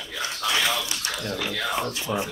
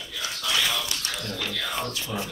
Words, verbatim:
Yeah, that's, that's fine.